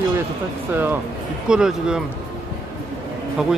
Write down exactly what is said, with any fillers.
여기에 도착했어요. 입구를 지금 가고